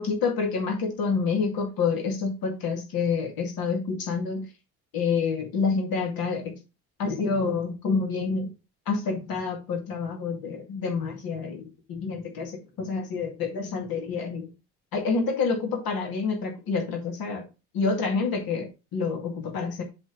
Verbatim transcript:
poquito porque más que todo en México, por estos podcasts que he estado escuchando, eh, la gente de acá eh, ha sido como bien afectada por trabajos de, de magia y, y gente que hace cosas así de, de, de santería. Y hay, hay gente que lo ocupa para bien y otra, y otra cosa, y otra gente que lo ocupa para hacer